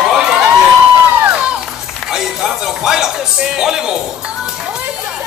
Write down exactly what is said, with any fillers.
Ahí está, se los baila. Bollywood.